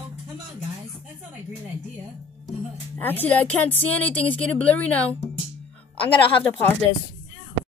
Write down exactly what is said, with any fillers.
Come on, guys. That's not a great idea. Actually, I can't see anything. It's getting blurry now. I'm gonna have to pause this.